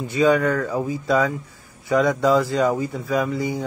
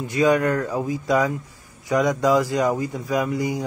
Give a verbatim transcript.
G R Awitan. Shoutout daw sa Awitan family